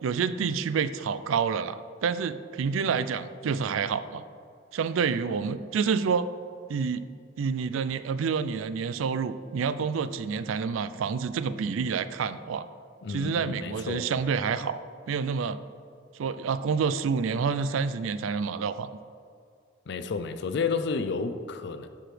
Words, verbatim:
有些地区被炒高了啦，但是平均来讲就是还好嘛。相对于我们，就是说以以你的年呃，比如说你的年收入，你要工作几年才能买房子这个比例来看的话，其实在美国是相对还好，没有那么说要工作十五年或者是三十年才能买到房子。没错没错，这些都是有可能。